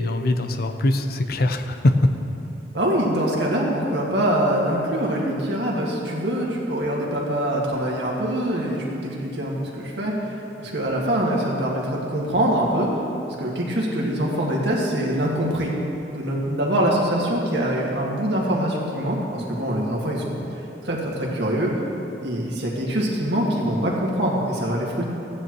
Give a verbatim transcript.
Il a envie d'en savoir plus, c'est clair. Bah oui, dans ce cas-là, pourquoi pas l'inclure et lui dire ah bah si tu veux, tu peux regarder papa travailler un peu et je peux t'expliquer un peu ce que je fais. Parce qu'à la fin, ça me permettra de comprendre un peu. Parce que quelque chose que les enfants détestent, c'est l'incompris. D'avoir l'association qui a un bout d'information qui manque. Parce que bon, les enfants ils sont très très très curieux. Et s'il y a quelque chose qui manque, ils ne vont pas comprendre. Et ça va les frustrer.